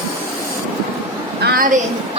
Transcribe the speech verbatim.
আরে